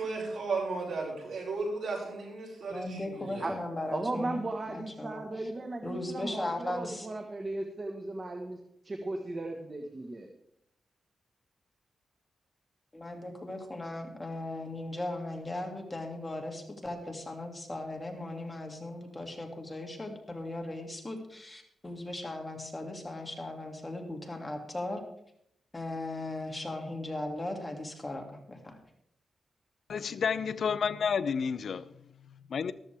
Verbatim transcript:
تو خوار مادر تو ارور بود اصلا نمی‌دونست داره چی میگه. آقا من با علی سرداری مگه روز به شهروند کنم پلی سه روز معلوم نیست چه کسی داره تو دک میگه. من دکو بخونم. نینجا آهنگر بود، دنی وارث بود، زد به ساناز ساحره، مانی مظنون بود باش یاکوزایی شد، رویا رئیس بود، روز به شهروند ساده، سارنگ شهروند ساده، هوتن عطار، شاهین جلاد، حدیث کاراگاه. بفهم چی دنگ تو من ندین اینجا. من